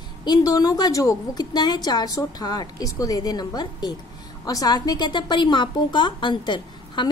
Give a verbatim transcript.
इन दोनों का योग वो कितना है, चार सौ अठाठ, इसको दे दे नंबर एक। और साथ में कहता है परिमापों का अंतर,